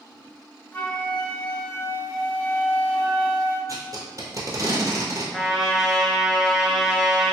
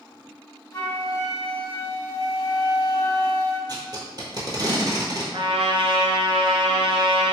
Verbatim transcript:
(no speech)